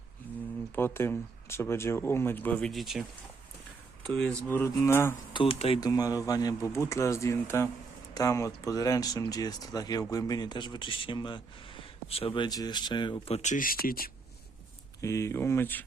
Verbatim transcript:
Potem trzeba będzie umyć, bo widzicie, tu jest brudna, tutaj do malowania, bo butla zdjęta, tam od podręcznym, gdzie jest to takie ogłębienie, też wyczyścimy. Trzeba będzie jeszcze ją poczyścić i umyć.